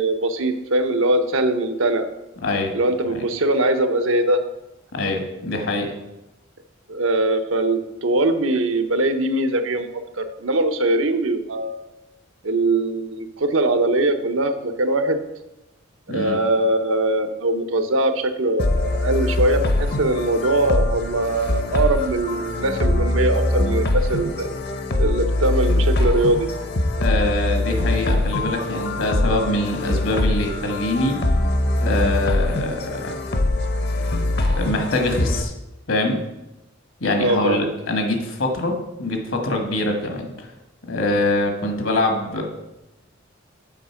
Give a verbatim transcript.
بسيط، فاهم؟ اللي هو سهل الممتنع، اللي هو ايوه انت بتبص له انا عايز ابقى زي ده. ايوه دي حقيقة. آه، فالطوال بي- بلاقي دي ميزه فيهم اكتر، انما القصيرين بيبقى الكتله العضليه كلها في مكان واحد، امم آه، او متوزعه بشكل اقل شويه، فتحس ان الموضوع هم اقرب للناس الاولمبيه اكتر من الناس اللي اللي بتعمل بشكل رياضي. آه دي حقيقة، خلي بالك يعني ده سبب من الأسباب اللي يخليني آه محتاج أخس، فاهم؟ يعني اه هقول لك، فاهم. أنا جيت في فترة جيت فترة كبيرة كمان، آه كنت بلعب